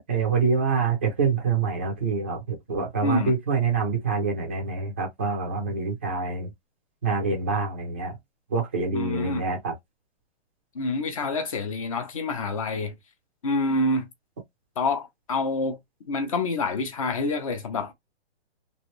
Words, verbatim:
เออพอดีว่าจะขึ้นเทอมใหม่แล้วพี่ครับแบบแบบว่าพี่อืมช่วยแนะนำวิชาเรียนหน่อยได้ไหมครับว่าแบบว่ามันมีวิชาอะไรน่าเรียนบ้างอะไรเงี้ยพวกเสรีอือะไรเงี้ยมครับอืมวิชาเลือกเสรีเนาะที่มหาลัยอืมต่อเอามันก็มีหลายวิชาให้เลือกเลยสำหรับ